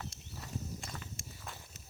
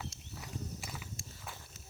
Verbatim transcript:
(no speech)